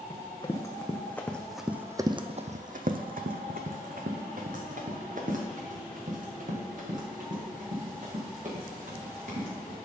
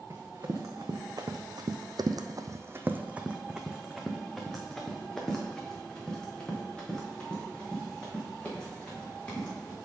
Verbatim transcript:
(no speech)